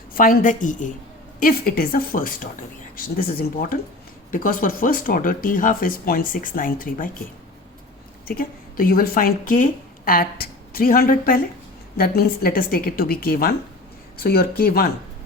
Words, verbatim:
Find the E A if it is a first order reaction. This is important because for first order T half is zero point six nine three by K. Okay? So you will find K at three hundred pehle. That means let us take it to be K one. So your K one